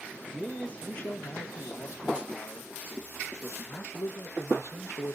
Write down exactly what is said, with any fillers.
If you don't have to watch my house, it's not looking for my